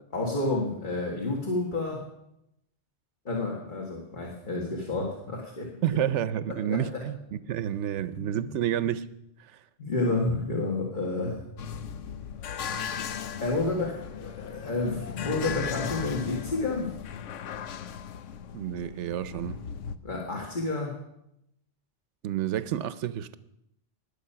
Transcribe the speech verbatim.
Auch so äh, YouTuber. Ah, nein, also, nein, er ist gestorben. Okay. Nicht, nee, nee, in den siebzehner nicht. Genau, genau. Äh, er wurde, be äh, wurde bekannt in den siebzigern? Nee, eher schon. Äh, achtziger? Ne, sechsundachtzig ist